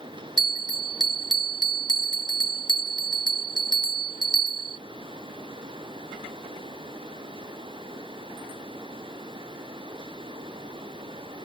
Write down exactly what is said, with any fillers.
(no speech)